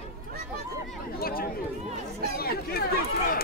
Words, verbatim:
Watch it.